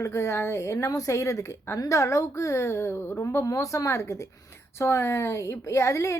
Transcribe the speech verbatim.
உங்களுக்கு என்னமோ செய்கிறதுக்கு அந்த அளவுக்கு ரொம்ப மோசமாக இருக்குது. ஸோ இப்போ அதில்